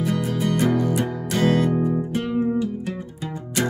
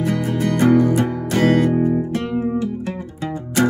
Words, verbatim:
(no speech)